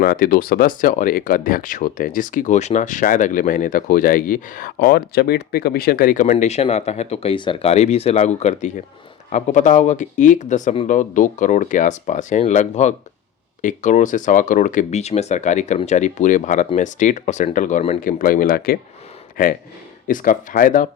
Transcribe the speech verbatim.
आती दो सदस्य और एक अध्यक्ष होते हैं, जिसकी घोषणा शायद अगले महीने तक हो जाएगी। और जब एट पे कमीशन का रिकमेंडेशन आता है तो कई सरकारें भी इसे लागू करती है। आपको पता होगा कि एक दशमलव दो करोड़ के आसपास, यानी लगभग एक करोड़ से सवा करोड़ के बीच में सरकारी कर्मचारी पूरे भारत में स्टेट और सेंट्रल गवर्नमेंट के एम्प्लॉय मिला के हैं। इसका फ़ायदा